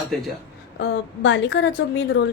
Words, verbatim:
त्याच्या बालिका राचो main role